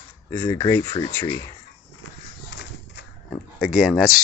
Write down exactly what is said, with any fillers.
This is a grapefruit tree. And again, that's